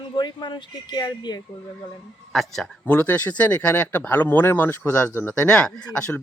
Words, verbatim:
গরিব মানুষকে কে আর বিয়ে করবে বলেন। আচ্ছা, মূলত এসেছেন এখানে একটা ভালো মনের মানুষ খোঁজার জন্য, তাই না? আসলে